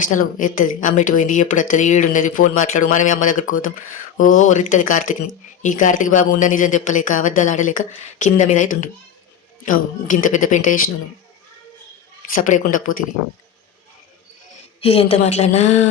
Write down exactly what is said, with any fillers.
ప్రశ్నలు ఎత్తది. అమ్మిటి పోయింది, ఎప్పుడు వస్తుంది, ఏడున్నది, ఫోన్ మాట్లాడు, మనమే అమ్మ దగ్గరకు పోతాం, ఓ ఒరిత్తది కార్తీక్ని. ఈ కార్తీక్ బాబు ఉన్న నిజం చెప్పలేక అబద్ధాలు ఆడలేక కింద మీద అవుతుండు. ఓ గింత పెద్ద పెంట వేసినాను, సపరేకుండా పోతుంది. ఇక ఎంత మాట్లాడినా